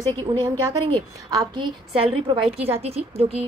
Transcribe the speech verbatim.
जैसे कि उन्हें हम क्या करेंगे, आपकी सैलरी प्रोवाइड की जाती थी जो कि